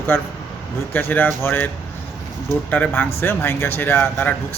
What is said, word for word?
ঢুকার ঢুকা সেরা ঘরের ডোরটারে ভাঙছে, ভাঙ্গা সেরা তারা ঢুকছে।